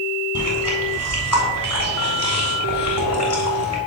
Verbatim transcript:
(no speech)